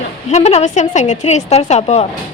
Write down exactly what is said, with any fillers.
Kenapa nama saya sangat cerita sabar?